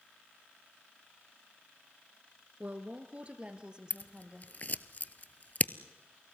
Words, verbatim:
Boil one quart of lentils until tender.